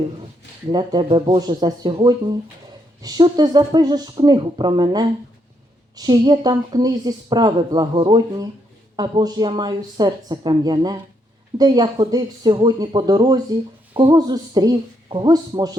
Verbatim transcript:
для Тебе, Боже, за сьогодні, що Ти запишеш в книгу про мене, чи є там в книзі справи благородні, або ж я маю серце кам'яне, де я ходив сьогодні по дорозі, кого зустрів, когось, може,